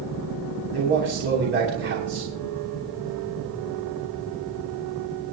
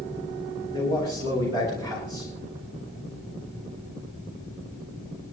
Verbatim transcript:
and walked slowly back to the house.